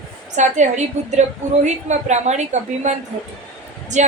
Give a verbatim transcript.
સાથે હરિપુત્ર પુરોહિતમાં પ્રામાણિક અભિમાન થતું. જ્યાં